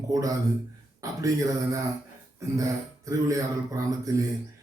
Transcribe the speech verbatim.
கூடாது அப்படிங்கிறத தான் இந்த திருவிளையாடல் புராணத்திலே